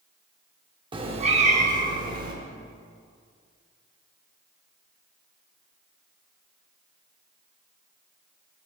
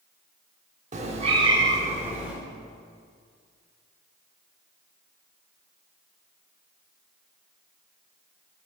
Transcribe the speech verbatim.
(no speech)